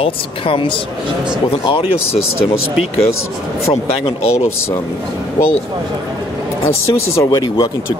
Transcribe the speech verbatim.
Also comes with an audio system of speakers from Bang and Olufsen. Well, ASUS is already working together